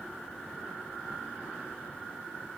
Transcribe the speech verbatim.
(no speech)